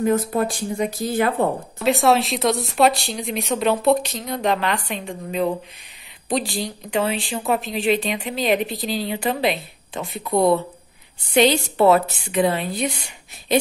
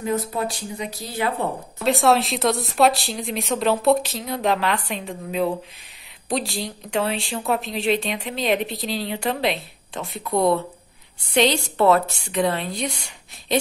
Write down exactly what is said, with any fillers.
meus potinhos aqui e já volto. Pessoal, enchi todos os potinhos e me sobrou um pouquinho da massa ainda do meu pudim. Então, eu enchi um copinho de oitenta mililitros pequenininho também. Então, ficou seis potes grandes. Esse